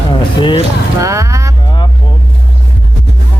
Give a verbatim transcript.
สิบครับครับผม